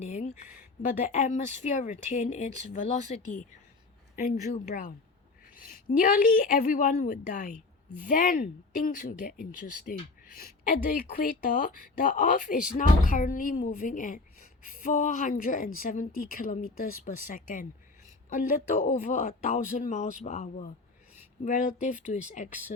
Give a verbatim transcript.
but the atmosphere retained its velocity. Andrew Brown. Nearly everyone would die. Then things will get interesting. At the equator, the Earth is now currently moving at four hundred seventy kilometers per second, a little over a thousand miles per hour, relative to its axis.